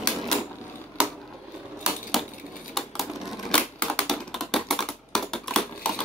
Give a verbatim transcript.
(no speech)